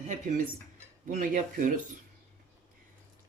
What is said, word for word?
Hepimiz bunu yapıyoruz.